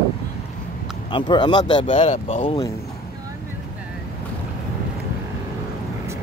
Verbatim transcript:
I'm per I'm not that bad at bowling.